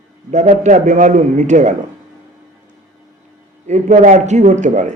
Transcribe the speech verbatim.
ব্যাপারটা বেমালুম মিটে গেল। এরপর আর কি ঘটতে পারে?